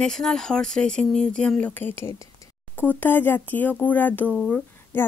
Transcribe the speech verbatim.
National horse racing museum located. কোথায় জাতীয় ঘোড়া দৌড়